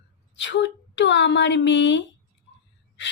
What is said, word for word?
ছোট্ট আমার মেয়ে